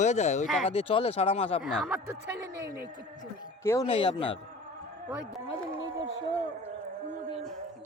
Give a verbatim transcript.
হয়ে যায় ওই টাকা দিয়ে চলে সারা মাস আপনার? আমার তো ছেলে নেই নেই কিচ্ছু নেই, কেউ নেই আপনার? ওই আমাদের নিজস্ব